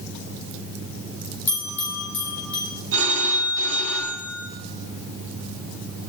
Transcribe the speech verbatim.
(no speech)